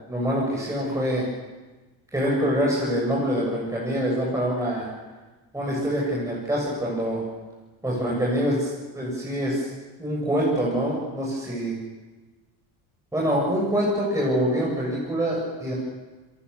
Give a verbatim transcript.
Lo malo que hicieron fue querer colgarse del nombre de Blancanieves, ¿no? Para una, una historia que en el caso, cuando pues Blancanieves en sí es un cuento, ¿no? No sé si... Bueno, un cuento que volvió en película y